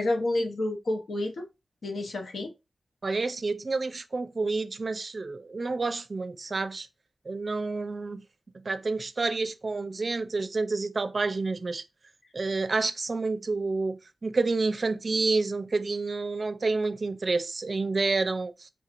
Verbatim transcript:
algum livro concluído, de início ao fim? Olha, é assim, eu tinha livros concluídos, mas não gosto muito, sabes? Não... Epá, tenho histórias com duzentas, duzentas e tal páginas, mas uh, acho que são muito, um bocadinho infantis, um bocadinho, não tenho muito interesse. Ainda eram,